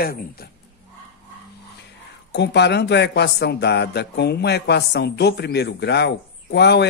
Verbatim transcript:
Pergunta. Comparando a equação dada com uma equação do primeiro grau, qual é